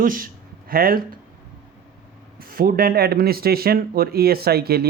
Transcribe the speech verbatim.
Ayush, health, food and administration और ESI के लिए